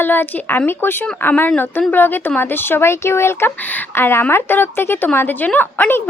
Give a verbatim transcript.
ভালো আছি। আমি কুসুম, আমার নতুন ব্লগে তোমাদের সবাইকে ওয়েলকাম। আর আমার তরফ থেকে তোমাদের জন্য অনেক